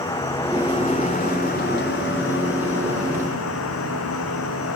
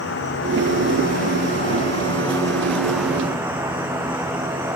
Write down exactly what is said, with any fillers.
(no speech)